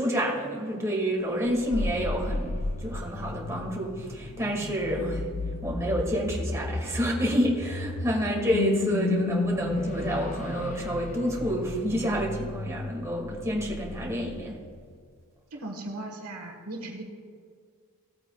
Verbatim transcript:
舒展的呢，对于柔韧性也有很就很好的帮助，但是我没有坚持下来，所以看看这一次就能不能就在我朋友稍微督促一下的情况下，能够坚持跟他练一练。这种情况下，你肯定